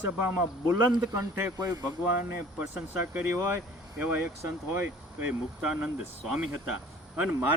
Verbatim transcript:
સભામાં બુલંદ કંઠે કોઈ ભગવાને પ્રશંસા કરી હોય એવા એક સંત હોય તો એ મુક્તાનંદ સ્વામી હતા. અને